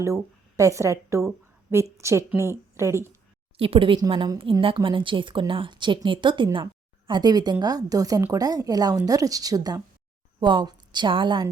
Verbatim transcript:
ఆలు pesarattu with chutney ready. ఇప్పుడు వీటిని మనం ఇందాక మనం చేసుకున్న చట్నీతో తిందాం. అదేవిధంగా దోశను కూడా ఎలా ఉందో రుచి చూద్దాం. వావ్, చాలా